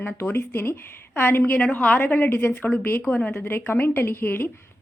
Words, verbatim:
ನಾನು ತೋರಿಸ್ತೀನಿ. ನಿಮಗೆ ಏನಾದ್ರು ಹಾರಗಳ ಡಿಸೈನ್ಸ್ಗಳು ಬೇಕು ಅನ್ನುವಂಥದ್ರೆ ಕಮೆಂಟಲ್ಲಿ ಹೇಳಿ.